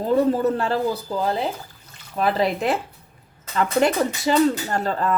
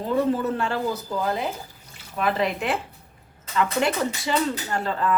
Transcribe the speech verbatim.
మూడు మూడున్నర పోసుకోవాలి వాటర్ అయితే. అప్పుడే కొంచెం